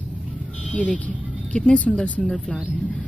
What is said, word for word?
ये देखिए कितने सुंदर सुंदर फ्लावर हैं।